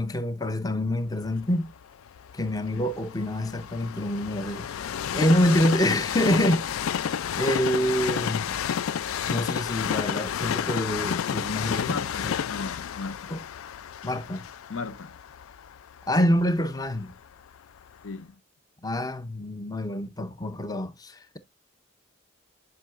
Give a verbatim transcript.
Que me parece también muy interesante, que mi amigo opinaba exactamente lo mismo. Eh, no me entiendes. eh, no sé si la verdad siento que es Marta. Marta. Ah, el nombre del personaje. Sí. Ah, no, igual tampoco me acordaba.